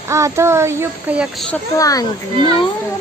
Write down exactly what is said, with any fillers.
А, то юбка як з Шотландії. Ну,